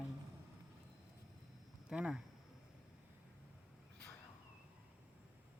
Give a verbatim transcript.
তাই না?